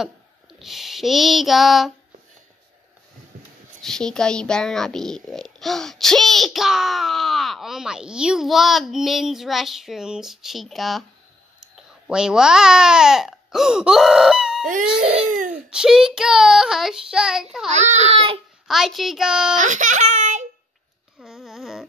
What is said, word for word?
Chica. Chica, you better not be right. Chica! Oh my, you love men's restrooms, Chica. Wait, what? Chica! Hashtag hi, Chica. Hi, Chica. Hi.